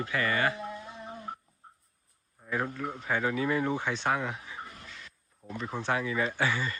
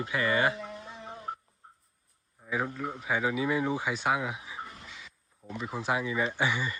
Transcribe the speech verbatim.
แผลแผลตัวนี้ไม่รู้ใครสร้างอ่ะผมเป็นคนสร้างเองแหละ